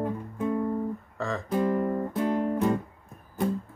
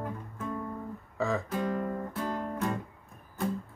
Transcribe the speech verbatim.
Uh.